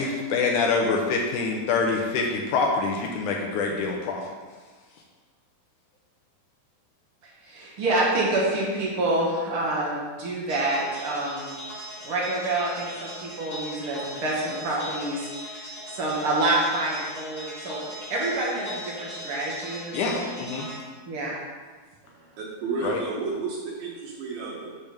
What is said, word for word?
Expand that over fifteen, thirty, fifty properties, you can make a great deal of profit. Yeah, I think a few people uh, do that. Um, right now, I think some people use it as investment properties. Some a lot of buy and hold. So everybody has a different strategy. Yeah. Mm-hmm. Yeah. That's for real. Right. What's the interest rate of it?